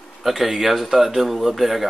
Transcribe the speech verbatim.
Okay, you guys, I thought I'd do a little update. I got